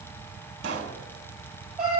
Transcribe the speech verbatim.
(no speech)